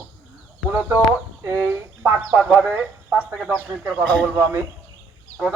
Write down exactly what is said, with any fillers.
মূলত এই পাট পাট ভাবে পাঁচ থেকে দশ মিনিটের কথা বলবো আমি।